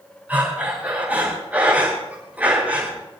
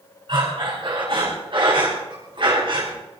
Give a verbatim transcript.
(no speech)